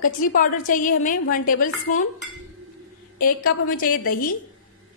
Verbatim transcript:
कचरी पाउडर चाहिए हमें वन टेबल स्पून। एक कप हमें चाहिए दही।